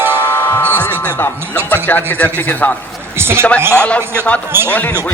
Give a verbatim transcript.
नेता नंबर चार के जर्सी के साथ इस समय ऑल आउट के साथ ऑल इन हुई।